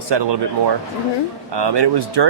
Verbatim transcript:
said a little bit more. Mm-hmm. Um, and it was during